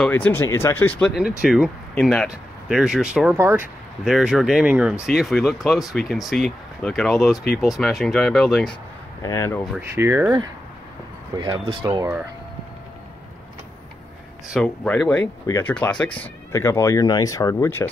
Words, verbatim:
So it's interesting, it's actually split into two in that there's your store part, there's your gaming room. See, if we look close, we can see, look at all those people smashing giant buildings. And over here, we have the store. So right away, we got your classics. Pick up all your nice hardwood chest